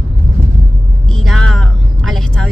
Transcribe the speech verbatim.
ir a, al estadio